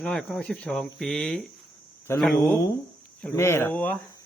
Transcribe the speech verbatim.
ร้อยเก้าสิบสองปีฉลูแม่ล่ะ